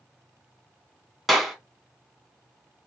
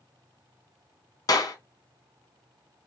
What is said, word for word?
(no speech)